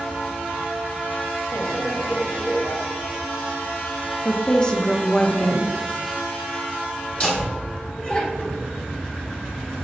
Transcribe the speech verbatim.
Her face had grown white again.